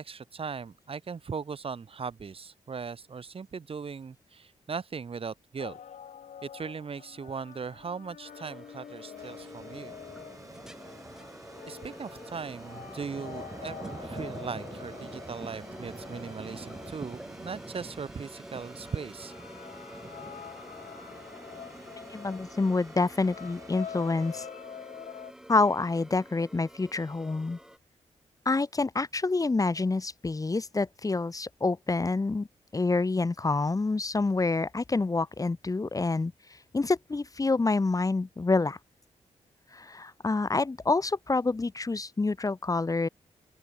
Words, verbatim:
Extra time, I can focus on hobbies, rest, or simply doing nothing without guilt. It really makes you wonder how much time clutter steals from you. Speaking of time, do you ever feel like your digital life needs minimalism too, not just your physical space? Minimalism would definitely influence how I decorate my future home. I can actually imagine a space that feels open, airy, and calm, somewhere I can walk into and instantly feel my mind relax. Uh, I'd also probably choose neutral colors